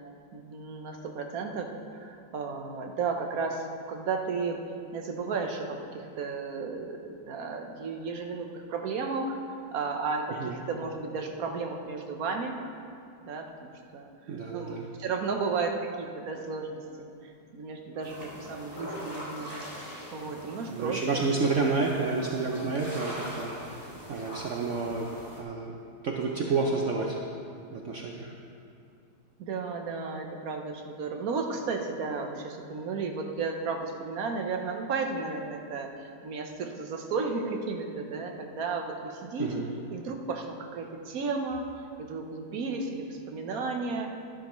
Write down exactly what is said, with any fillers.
на сто процентов. Да, как раз, когда ты забываешь о каких-то да, ежеминутных проблемах, о каких-то, может быть, даже проблемах между вами, да, потому что да, ну, да. все равно бывают какие-то да, сложности между даже между самыми близкими людьми. Вот, и может просто... Очень важно, несмотря на это, несмотря на это, как-то, все равно это вот тепло создавать в отношениях. Да, да, это правда очень здорово. Ну вот, кстати, да, вот сейчас упомянули, и вот я правда вспоминаю, наверное, ну поэтому, наверное, это у меня ассоциируется с застольями какими-то, да, когда вот вы сидите, и вдруг пошла какая-то тема, и вы углубились, или воспоминания,